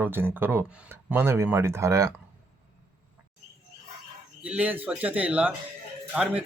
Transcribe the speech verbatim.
ಸಾರ್ವಜನಿಕರು ಮನವಿ ಮಾಡಿದ್ದಾರೆ. ಇಲ್ಲಿ ಸ್ವಚ್ಛತೆ ಇಲ್ಲ, ಕಾರ್ಮಿಕ